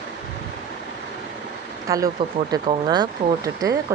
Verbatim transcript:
கல் உப்பு போட்டுக்கோங்க. போட்டுட்டு